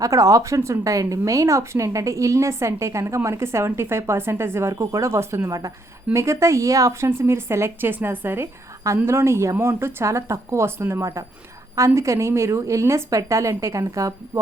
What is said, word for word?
అక్కడ ఆప్షన్స్ ఉంటాయండి. Main option ఏంటంటే ఇల్నెస్ అంటే కనుక మనకి సెవెంటీ ఫైవ్ పర్సెంటేజ్ వరకు కూడా వస్తుంది అనమాట. మిగతా ఏ ఆప్షన్స్ మీరు సెలెక్ట్ చేసినా సరే అందులోని అమౌంట్ చాలా తక్కువ వస్తుంది అన్నమాట. అందుకని మీరు ఇల్నెస్ పెట్టాలంటే కనుక